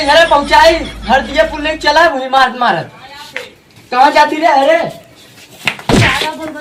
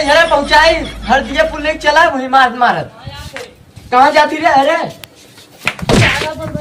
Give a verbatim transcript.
अरे पहुंचाई हर दिया पुल नहीं चला वही मार मारत कहाँ जाती रे अरे